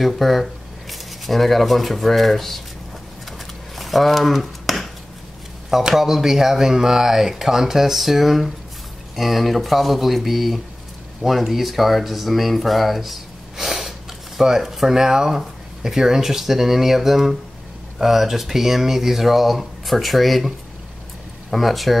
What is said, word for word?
super, and I got a bunch of rares. Um, I'll probably be having my contest soon, and it'll probably be one of these cards as the main prize. But for now, if you're interested in any of them, uh, just P M me. These are all for trade. I'm not sure